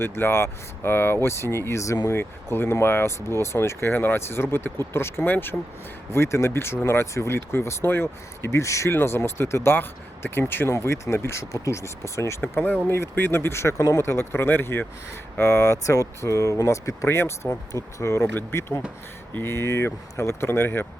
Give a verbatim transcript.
Для осені і зими, коли немає особливо сонячної генерації, зробити кут трошки меншим, вийти на більшу генерацію влітку і весною і більш щільно замостити дах, таким чином вийти на більшу потужність по сонячним панелям і відповідно більше економити електроенергії. Це от у нас підприємство, тут роблять бітум і електроенергія